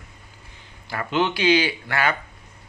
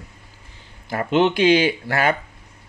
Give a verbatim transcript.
นะครับซูซูกินะครับ